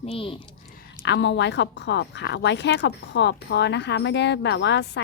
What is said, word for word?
นี่เอามาไว้ขอบๆค่ะไว้แค่ขอบๆพอนะคะไม่ได้แบบว่าใส่